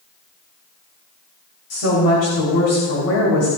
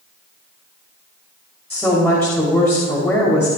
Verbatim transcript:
So much the worse for wear was